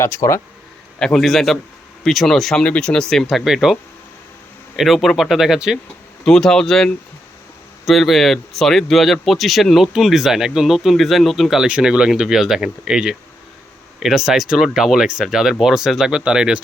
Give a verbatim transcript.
কাজ করা। এখন ডিজাইনটা পিছনে সামনে পিছনে সেম থাকবে। এটাও এটার উপরে পাটটা দেখাচ্ছি টু থাউজেন্ড টুয়েলভ সরি দু হাজার পঁচিশের নতুন ডিজাইন, একদম নতুন ডিজাইন, নতুন কালেকশন এগুলো কিন্তু ভিউয়ার্স দেখেন। এই যে এটা সাইজটা হলো ডাবল এক্সেল, যাদের বড় সাইজ লাগবে তারা এই ড্রেসটা